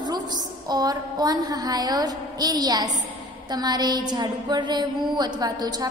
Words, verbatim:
રૂફ્સ or on higher areas. તમારે ઝાડ ઉપર રહેવું અથવા તો